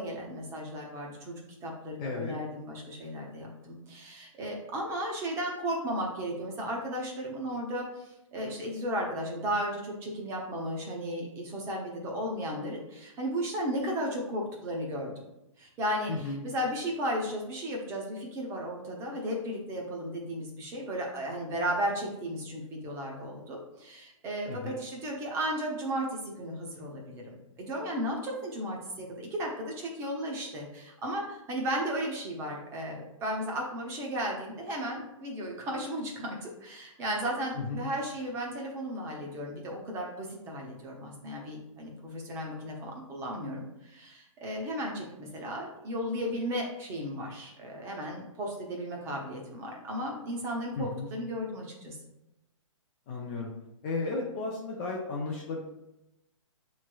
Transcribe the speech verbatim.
gelen mesajlar vardı. Çocuk kitapları da Evet. önerdim, başka şeyler de yaptım. Eee, ama şeyden korkmamak gerekiyor. Mesela arkadaşlarımın orada, eee, işte editör arkadaşlarım, daha önce çok çekim yapmamış, hani, iii, sosyal medyada olmayanların, hani, bu işten ne kadar çok korktuklarını gördüm. Yani, Hı hı. mesela bir şey paylaşacağız, bir şey yapacağız, bir fikir var ortada, hadi hep birlikte yapalım dediğimiz bir şey. Böyle, eee, hani, beraber çektiğimiz çünkü videolar da oldu. Eee, fakat, Evet. işte, diyor ki ancak cumartesi günü hazır olabilirim. E, diyorum ya ne yapacaksın cumartesiye kadar? iki dakikada çek yolla işte. Ama, hani, bende öyle bir şey var. Eee, ben mesela aklıma bir şey geldiğinde hemen videoyu karşıma çıkartıp, yani, zaten Hı hı. her şeyi ben telefonumla hallediyorum. Bir de o kadar basit de hallediyorum aslında. Yani, bir, hani, profesyonel makine falan kullanmıyorum. Eee, hemen çekip mesela yollayabilme şeyim var. Eee, hemen post edebilme kabiliyetim var ama insanların Hı hı. korktuklarını gördüm açıkçası. Anlıyorum. Eee, evet, bu aslında gayet anlaşıla